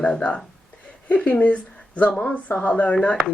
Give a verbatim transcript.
Hepimiz zaman sahalarına